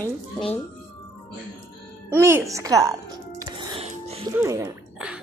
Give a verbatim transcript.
name Meat Scott. Oh my god.